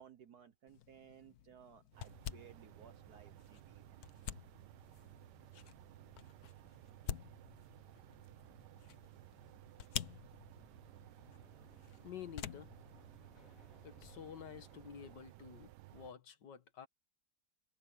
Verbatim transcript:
on-demand content. Uh, I barely watch live T V. Me neither. It's so nice to be able to watch what